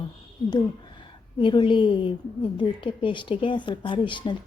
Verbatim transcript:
ಇದು ಈರುಳ್ಳಿ ಇದಕ್ಕೆ ಪೇಸ್ಟಿಗೆ ಸ್ವಲ್ಪ ಅರಿಶಿನದ